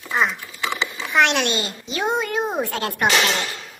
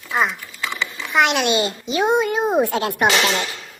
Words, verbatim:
Ah, finally, you lose against Pro Mechanic.